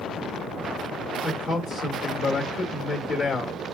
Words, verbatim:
I caught something, but I couldn't make it out.